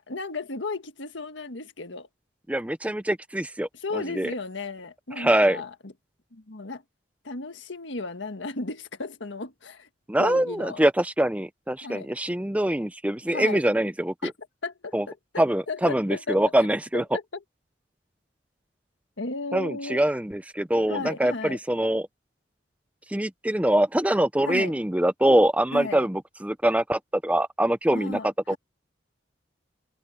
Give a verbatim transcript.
なんかすごいきつそうなんですけど。いや、めちゃめちゃきついっすよ、そうですマジで。よね。なんはい。か、でもうな楽しみは何なんですか？そのなんなんて、い泳ぎの。や、確かに確かに。いはい。や、しんどいんすけど、別に はい。M じゃないんすよ、僕。ほ多分多分ですけど、分かんないすけど。え多分違え。うんですけど、なんかやっぱりはいはい。その、気に入ってるのは、ただのトレーはい。ニングだと、あんまりはい。多分僕続かなかったとか、あんま興味なかああ。ったと